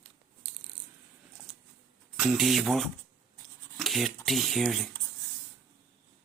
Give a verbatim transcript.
Hindi work. Get the hell.